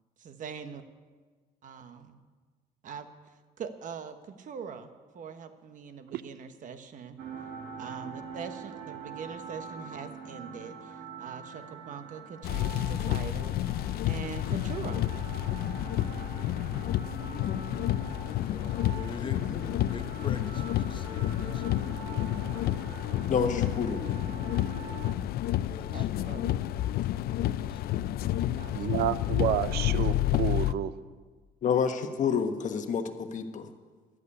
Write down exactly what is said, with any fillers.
Suzanne, um, I, uh, Katura for helping me in the beginner session. Um, the session, the beginner session has ended. Uh, Chuckabunga continues the title, and Katura. Nawashukuru. Nawashukuru. Nawashukuru, because it's multiple people.